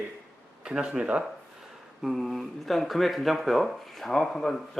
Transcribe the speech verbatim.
괜찮습니다. 음, 일단 금액 괜찮고요. 장악한 건